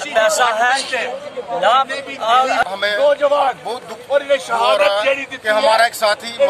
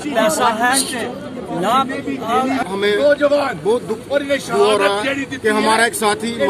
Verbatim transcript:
पैसा है ना। हमें बहुत दुख हो रहा है कि हमारा एक साथी